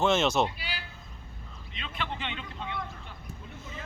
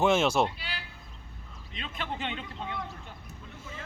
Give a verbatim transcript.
호영이어서 이렇게 하고 그냥 이렇게 방향